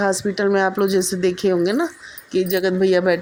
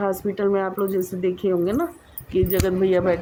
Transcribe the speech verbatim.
hospital में आप लोग जैसे देखे होंगे ना कि जगत भैया बैठे